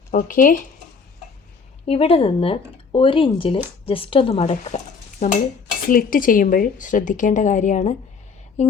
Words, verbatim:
Okay, ഇവിടെ നിന്ന് ഒരു ഇഞ്ചിൽ ജസ്റ്റ് ഒന്ന് മടക്കുക. നമ്മൾ സ്ലിറ്റ് ചെയ്യുമ്പോൾ ശ്രദ്ധിക്കേണ്ട കാര്യമാണ്.